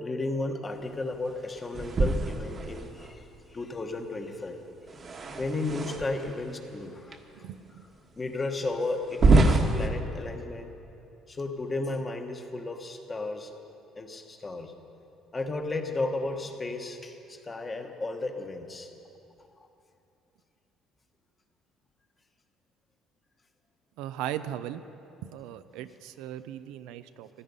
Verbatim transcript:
Reading one article about astronomical event in two thousand twenty-five. Many new sky events grew. Midra shower, eclipse, planet alignment. So today my mind is full of stars and s- stars. I thought let's talk about space, sky, and all the events. Uh, hi Dhaval. Uh, it's a really nice topic